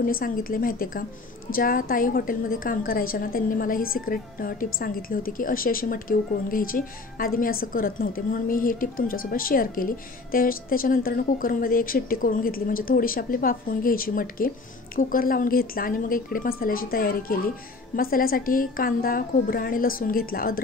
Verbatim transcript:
कोणी सांगितले माहिती आहे का, ज्या ताई हॉटेलमध्ये काम करायच्या ना त्यांनी मला ही सिक्रेट टिप सांगितली होती की अशी अशी मटकी उकळून घ्यायची. आधी मी असं करत नव्हते म्हणून मी ही टिप तुमच्यासोबत शेअर केली. त्या त्याच्यानंतर ना कुकरमध्ये एक शिट्टी करून घेतली, म्हणजे थोडीशी आपली वाफवून घ्यायची मटकी. कुकर लावून घेतला आणि मग इकडे मसाल्याची तयारी केली. मसाल्यासाठी कांदा, खोबरं आणि लसूण घेतला. अद्रक